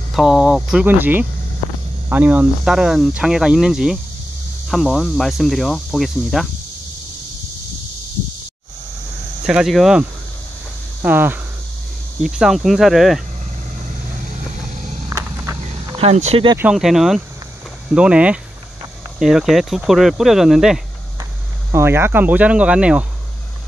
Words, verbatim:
더 굵은지 아니면 다른 장애가 있는지 한번 말씀드려 보겠습니다. 제가 지금 아, 입상 봉사를 한 칠백 평 되는 논에 이렇게 두 포를 뿌려줬는데 어, 약간 모자른 것 같네요.